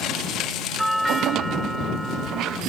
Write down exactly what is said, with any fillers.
(no speech)